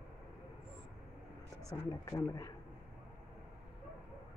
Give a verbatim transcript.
on la cámara.